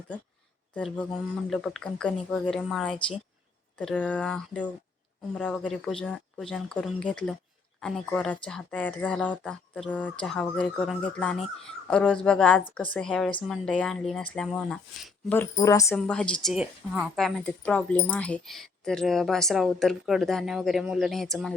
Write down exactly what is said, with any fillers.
होतं. तर बघून म्हणलं पटकन कणिक वगैरे मळायची. तर देव उमरा वगैरे पूजन पूजन करून घेतलं आणि कोरा चहा तयार झाला होता. तर चहा वगैरे करून घेतला आणि रोज बघा आज कसं ह्यावेळेस मंडई आणली नसल्यामुळं ना भरपूर असं भाजीचे हां काय म्हणतात प्रॉब्लेम आहे. तर बासराव तर कडधान्य वगैरे मुलं न्यायचं म्हणलं